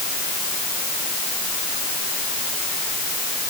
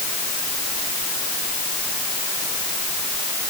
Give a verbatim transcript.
(no speech)